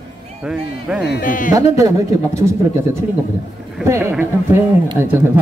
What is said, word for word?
뱅, 뱅. 났는데 왜 이렇게 막 조심스럽게 하세요? 틀린 겁니다. 뱅, 뱅. 아니, 저